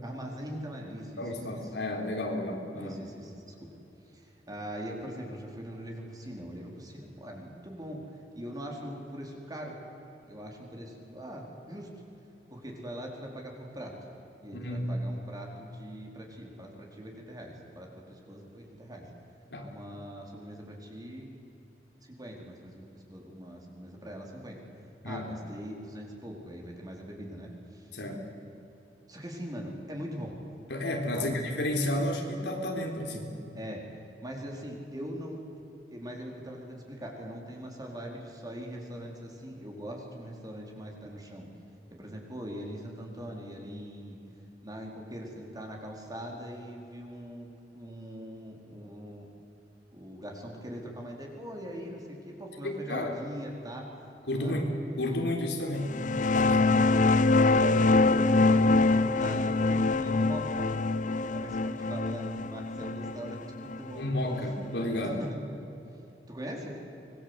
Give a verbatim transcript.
Armazém também, isso. isso. É, legal, legal. Isso, isso, isso, desculpa. Ah, e, por exemplo, eu já fui no Leverkusen, o Leverkusen, pô, é muito bom. E eu não acho um preço caro, eu acho um preço, ah, justo. Porque tu vai lá e tu vai pagar por prato. E aí tu uhum. vai pagar um prato de pra ti. O prato pra ti é oitenta reais. O prato pra tua esposa é oitenta reais. Ah. Uma sobremesa pra ti, cinquenta. Uma, uma sobremesa pra ela, cinquenta. Ah, uhum. gastei duzentos e pouco. Aí vai ter mais a bebida, né? Certo. Só que assim, mano, é muito bom. É, pra dizer que é diferenciado, eu acho que tá, tá dentro, assim. É, mas assim, eu não... Mas é o que eu tava tentando explicar. Eu não tenho essa vibe de só ir em restaurantes assim. Eu gosto de um restaurante mais pé no chão. Eu, por exemplo, pô, ia ali em Santo Antônio, ia ali em, na, em Coqueiro, sentar na calçada e vi um... um, um o garçom querer trocar uma ideia. Pô, e aí, não sei o que, pô, foi uma feijoadinha, tá? Curto muito, curto muito isso também. Um Moca, tô ligado. Tu conhece?